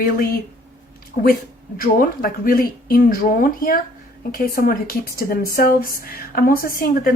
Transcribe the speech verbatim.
really withdrawn, like really indrawn here. Okay, someone who keeps to themselves. I'm also seeing that they're